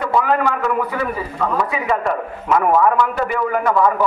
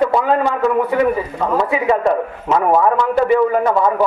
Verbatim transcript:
పనులను మానుకొని ముస్లిం మసీద్కి వెళ్తారు. మనం వారం అంతా దేవుళ్ళన్నా వారం